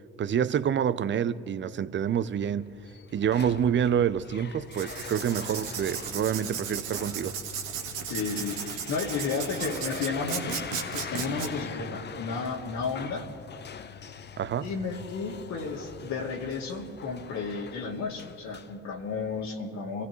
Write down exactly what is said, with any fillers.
Pues si ya estoy cómodo con él y nos entendemos bien y llevamos muy bien lo de los tiempos, pues creo que mejor, eh, pues obviamente prefiero estar contigo. Sí, sí. No, y fíjate que me fui en la moto, tengo una motocicleta, una, una Honda, Ajá. y, me, y pues de regreso compré el almuerzo, o sea, compramos, compramos